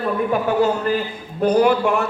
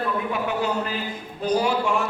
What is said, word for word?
mummy papa को हमने बहुत बार